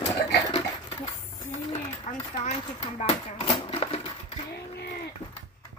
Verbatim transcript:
Yes. Dang it. I'm starting to come back down. Dang it.